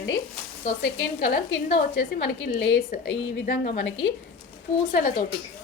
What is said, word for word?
అండి. So second colour కింద వచ్చేసి మనకి లేస్ ఈ విధంగా మనకి పూసలతోటి